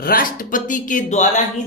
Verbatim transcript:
राष्ट्रपति के द्वारा ही